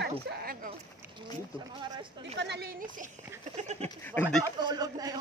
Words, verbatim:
Sa ano? Di pa nalinis eh. Baka nakatulog na yun.